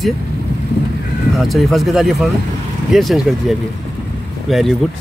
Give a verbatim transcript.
हाँ चलिए फंस के डालिए फ़ौरन, गियर चेंज कर दिया अभी। Very good.